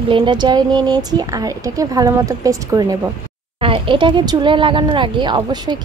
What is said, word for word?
Blender জারে নিয়ে নিয়েছি আর এটাকে ভালো মতো পেস্ট করে নেব। আর এটাকে চুলে লাগানোর আগে অবশ্যই